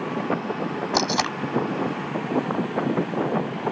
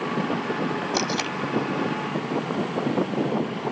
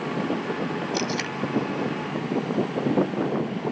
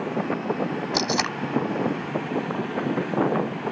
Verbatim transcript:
(no speech)